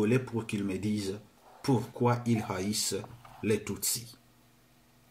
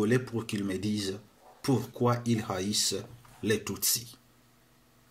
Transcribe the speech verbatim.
pour qu'ils me disent pourquoi ils haïssent les Tutsis.